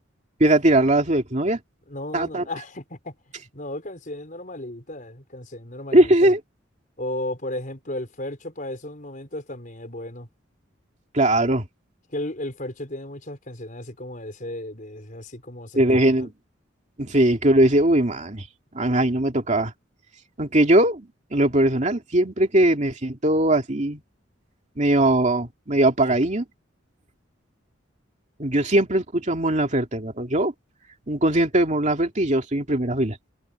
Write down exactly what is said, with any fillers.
Empieza a tirarla a su exnovia. No, Ta, no, ta. no, canciones normalitas, canciones normalitas. O por ejemplo, el Fercho para esos momentos también es bueno. Claro. Es que el, el Fercho tiene muchas canciones así como de ese, de ese así como Se sentimiento. dejen, sí, que uno dice, uy, man, a mí ahí no me tocaba. Aunque yo, en lo personal, siempre que me siento así, medio, medio apagadiño, yo siempre escucho a Mon Laferte, ¿verdad? Yo, un concierto de Mon Laferte y yo estoy en primera fila.